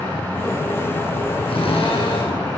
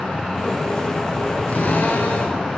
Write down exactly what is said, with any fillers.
(no speech)